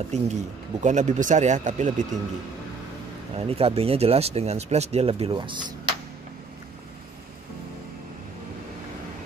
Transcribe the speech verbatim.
tinggi, bukan lebih besar ya, tapi lebih tinggi. Nah, ini K B-nya jelas, dengan splash dia lebih luas.